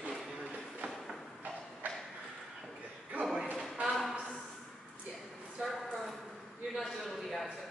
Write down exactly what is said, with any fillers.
Okay, go, buddy. Um, yeah, start from, you're not doing lead out, so